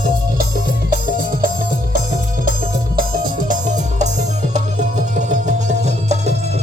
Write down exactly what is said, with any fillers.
(no speech)